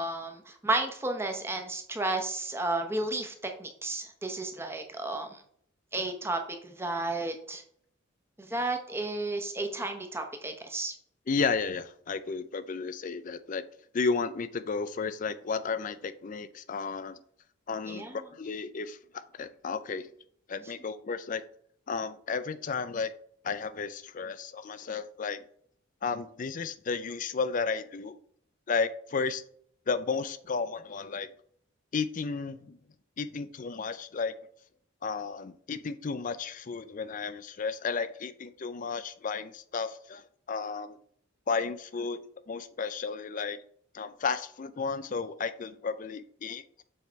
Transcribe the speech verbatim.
um, mindfulness and stress uh, relief techniques. This is like um, a topic that that is a timely topic, I guess. Yeah, yeah, yeah. I could probably say that. Like, do you want me to go first? Like, what are my techniques on on Yeah. probably if uh, okay, let me go first. Like, um, every time like I have a stress on myself, like, um, this is the usual that I do. Like, first, the most common one, like eating eating too much, like um eating too much food when I am stressed. I like eating too much, buying stuff, um buying food, most especially like um, fast food one, so I could probably eat.